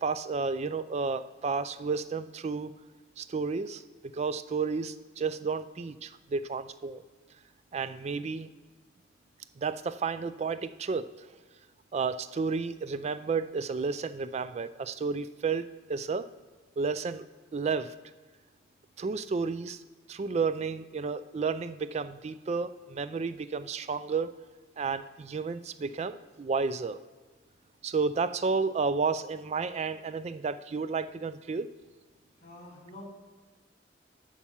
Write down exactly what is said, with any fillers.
pass uh, you know uh, pass wisdom through stories, because stories just don't teach, they transform. And maybe that's the final poetic truth. A story remembered is a lesson remembered. A story felt is a lesson lived. Through stories, through learning, you know, learning become deeper, memory becomes stronger, and humans become wiser. So that's all uh, was in my end. Anything that you would like to conclude? Uh, no.